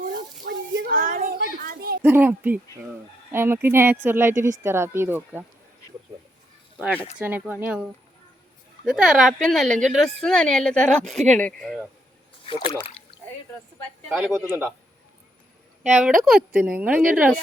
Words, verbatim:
Therapy നമുക്ക് നാച്ചുറലായിട്ട് fish therapy ചെയ്ത് നോക്കാം. പടച്ചോനെ പണിയാവോ? ഇത് തെറാപ്പി ഒന്നല്ല, എന്റെ ഡ്രസ്സ് തന്നെയല്ലേ തെറാപ്പിയാണ്. എവിടെ കൊത്തുന്നു നിങ്ങൾ? ഇന്റെ ഡ്രസ്